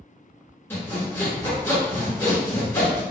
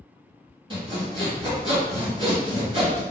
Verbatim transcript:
(no speech)